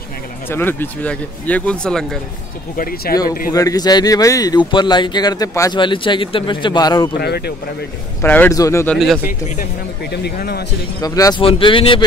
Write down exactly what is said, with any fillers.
चलो बीच में जाके। ये कौन सा लंगर है? फुकट की चाय। फुकट की चाय नहीं भाई, ऊपर लाके क्या करते हैं, पाँच वाली चाय कितने बेचते? बारह रुपए। प्राइवेट है, प्राइवेट प्राइवेट जोन है, उधर नहीं जा सकते। तो अपने पास फोन पे भी नहीं है।